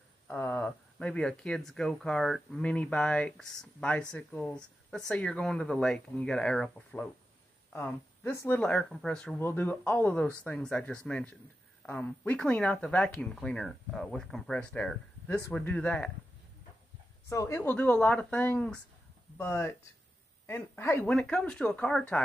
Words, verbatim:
uh, maybe a kid's go-kart, mini bikes, bicycles. Let's say you're going to the lake and you got to air up a float. Um, this little air compressor will do all of those things I just mentioned. Um, we clean out the vacuum cleaner uh, with compressed air. This would do that. So it will do a lot of things, but, and hey, when it comes to a car tire,